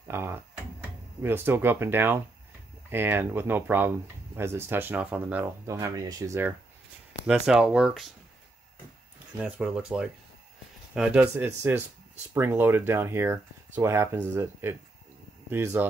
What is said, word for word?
uh, it'll still go up and down, and with no problem as it's touching off on the metal. Don't have any issues there. That's how it works, and that's what it looks like. Uh, it does. It says spring loaded down here. So what happens is it, it these uh,